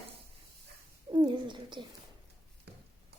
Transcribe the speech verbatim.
Nie za tutaj.